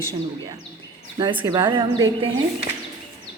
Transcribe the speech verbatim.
हो गया ना। इसके बाद हम देखते हैं